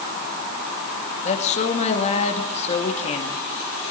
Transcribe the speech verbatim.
That's so, my lad, so we can.